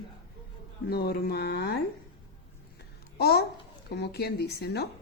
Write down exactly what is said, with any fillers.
normal o, como quien dice, ¿no?